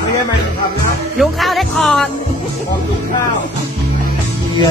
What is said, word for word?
ไม่ใช่ไหมลุงทำนะยุงข้าวได้ก่อนยุงข้าว